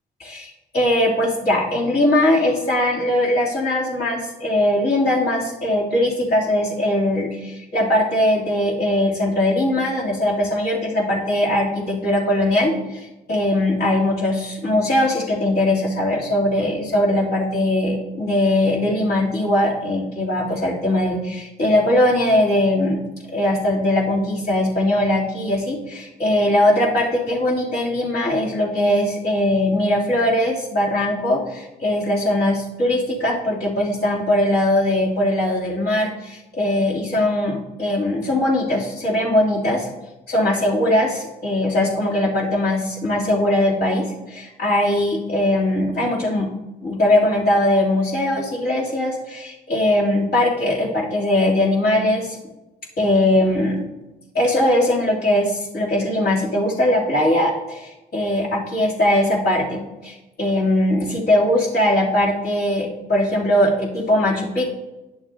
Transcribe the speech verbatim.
Eh, pues ya, en Lima están lo- las zonas más eh, lindas, más eh, turísticas, es el- la parte del centro de Lima, donde está la Plaza Mayor, que es la parte de arquitectura colonial. Em, hay muchos museos, si es que te interesa saber sobre, sobre la parte de, de Lima antigua, eh, que va pues al tema del- de la colonia, de, de, eh, hasta de la conquista española aquí y así. Eh, la otra parte que es bonita en Lima es lo que es eh, Miraflores, Barranco, es las zonas turísticas porque pues están por el lado de, por el lado del mar, eh, y son, em, son bonitas, se ven bonitas, son más seguras, eh, o sea, es como que la parte más, más segura del país. Hay, em, hay muchos, mu- te había comentado de museos, iglesias, em, parque- eh, parques de, de animales. em, Eso es en lo que es, lo que es Lima. Si te gusta la playa, eh, aquí está esa parte. Em, si te gusta la parte, por ejemplo, eh, tipo Machu Picchu,